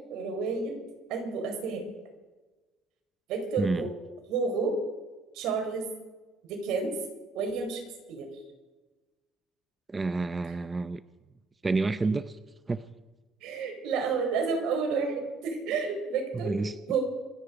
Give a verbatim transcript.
رواية البؤساء، فيكتور إمم. هوغو، تشارلز ديكنز، ويليام شكسبير. آآ تاني واحد ده؟ لأ، هو للأسف أول واحد فيكتور ماشي. هوغو.